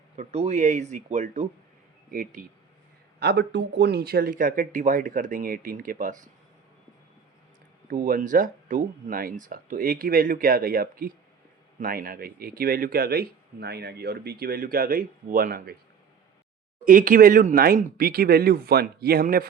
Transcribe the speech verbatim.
तो to A is equal to eighteen. अब to को नीचे लिखा के डिवाइड कर देंगे एटीन के पास, टू वन ज़ा टू, नाइन ज़ा, तो ए की वैल्यू क्या आ गई आपकी नाइन आ गई, ए की वैल्यू क्या आ गई नाइन आ गई, और बी की वैल्यू क्या आ गई वन आ गई। ए की वैल्यू नाइन, बी की वैल्यू वन, ये हमने